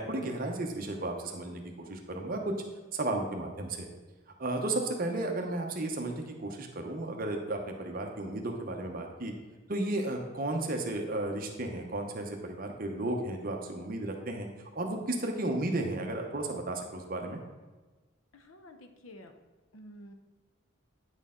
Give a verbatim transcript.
थोड़ी गहराई से इस विषय को आपसे समझने की कोशिश करूँगा कुछ सवालों के माध्यम से। अ, तो सबसे पहले अगर मैं आपसे ये समझने की कोशिश करूँ, अगर आपने परिवार की उम्मीदों के बारे में बात की, तो ये अ, कौन से ऐसे अ, रिश्ते हैं, कौन से ऐसे परिवार के लोग हैं जो आपसे उम्मीद रखते हैं और वो किस तरह की उम्मीदें हैं? अगर आप थोड़ा-सा बता सकें उस बारे में? हाँ, देखिए उम